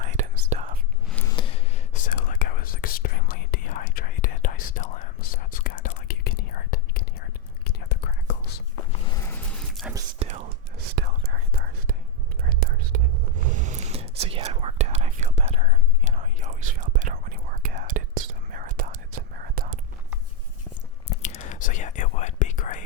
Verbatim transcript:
and stuff. So like I was extremely dehydrated. I still am, so it's kind of like you can hear it. You can hear it. You can hear the crackles. I'm still, still very thirsty. Very thirsty. So yeah, I worked out. I feel better. You know, you always feel better when you work out. It's a marathon. It's a marathon. So yeah, it would be great